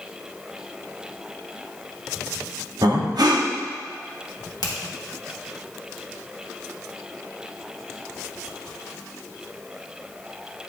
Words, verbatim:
(no speech)